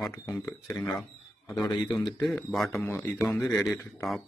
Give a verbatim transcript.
Water pump சரிங்களா. அதோட இது வந்துட்டு பாட்டம், இது வந்து ரேடியேட்டர் டாப்.